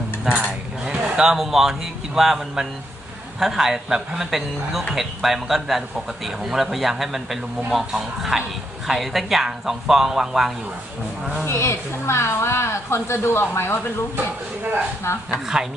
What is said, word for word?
ได้ก็มุมมองที่คิดว่ามันมันถ้าถ่ายแบบให้มันเป็นรูปเห็ดไปมันก็ได้ดูปกติผมก็เลยพยายามให้มันเป็นมุมมองของไข่ไข่สักอย่างสองฟองวางๆอยู่คีเอทขึ้นมาว่าคนจะดูออกไหมว่าเป็นรูปเห็ดนะไข่